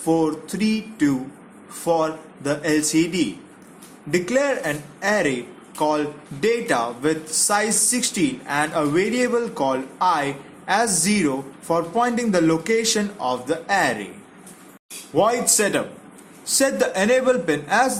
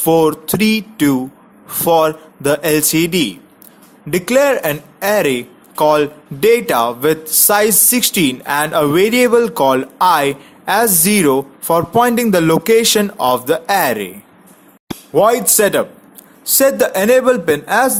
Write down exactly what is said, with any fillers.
four three two for the L C D. Declare an array called data with size sixteen and a variable called I as zero for pointing the location of the array. Void setup. Set the enable pin as